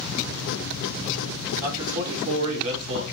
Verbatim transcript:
After twenty-four eventful